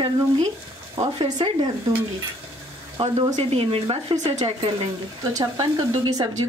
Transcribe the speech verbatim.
कर दूंगी और फिर से ढक दूंगी और दो से तीन मिनट बाद फिर से चेक कर लेंगे। तो छप्पन कद्दू की सब्जी